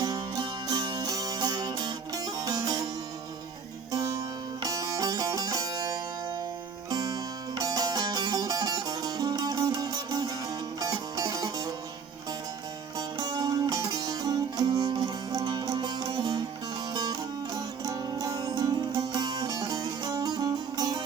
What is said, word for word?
(no speech)